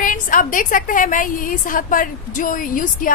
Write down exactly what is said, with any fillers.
friends आप देख सकते हैं मैं ये इस हाथ पर जो यूज किया